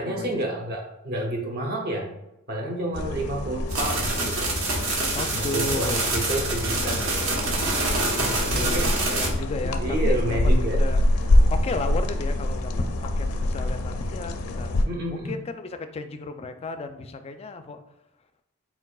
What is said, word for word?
Kayaknya sih nggak nggak nggak gitu mahal ya, paling cuma lima puluh empat gitu. Satu itu sejuta. Juga ya. Iya, lumayan juga. Oke lah, worth it ya kalau dapat paket misalnya nanti ya. Bisa. Mm-hmm. Mungkin kan bisa ke changing room mereka dan bisa kayaknya